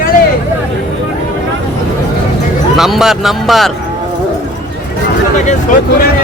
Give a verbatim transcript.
number number